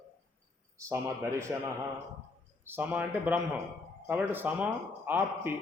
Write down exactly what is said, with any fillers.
సమదర్శన. సమ అంటే బ్రహ్మం, కాబట్టి సమ ఆప్తి